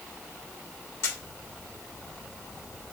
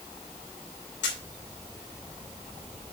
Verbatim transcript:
(no speech)